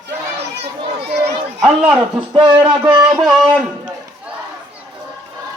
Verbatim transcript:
আল্লাহর দুস্তের আগমন